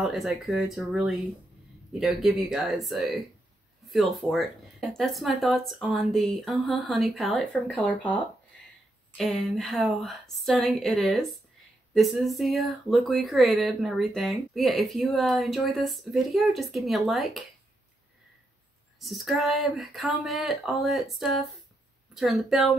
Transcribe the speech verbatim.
as I could to really, you know, give you guys a feel for it. Yeah, that's my thoughts on the Uh-Huh Honey palette from ColourPop and how stunning it is. This is the uh, look we created and everything. But yeah, if you uh, enjoyed this video, just give me a like, subscribe, comment, all that stuff. Turn the bell